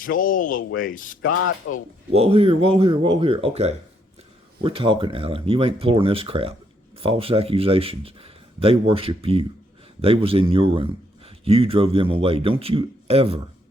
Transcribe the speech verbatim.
Joel away, Scott away. Whoa here, whoa here, whoa here. Okay, we're talking, Alan. You ain't pulling this crap. False accusations. They worship you. They was in your room. You drove them away. Don't you ever